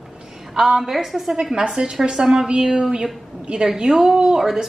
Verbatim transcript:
Um, very specific message for some of you. You either you or this